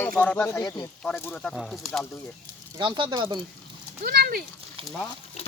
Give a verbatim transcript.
বড়টা খাইয়ে দি পরে গুঁড়োটা কিছু জাল দিয়ে গামছা দেবা তুমি তুই নামবি না